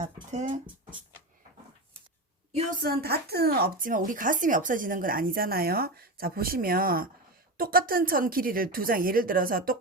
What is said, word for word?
다트. 이 옷은 다트는 없지만 우리 가슴이 없어지는 건 아니잖아요. 자, 보시면 똑같은 천 길이를 두 장, 예를 들어서 똑